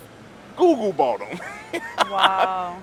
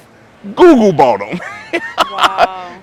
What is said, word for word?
Google bought them. Wow.